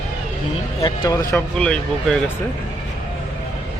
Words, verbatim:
একটা মতো সবগুলোই বুক হয়ে গেছে।